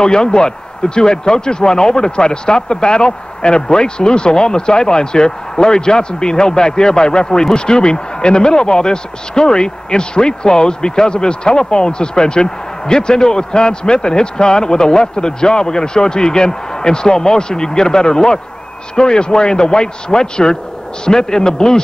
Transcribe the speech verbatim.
Youngblood. The two head coaches run over to try to stop the battle, and it breaks loose along the sidelines here. Larry Johnson being held back there by referee Moose Dubing. In the middle of all this, Scurry, in street clothes because of his telephone suspension, gets into it with Con Smith and hits Con with a left to the jaw. We're going to show it to you again in slow motion. You can get a better look. Scurry is wearing the white sweatshirt, Smith in the blue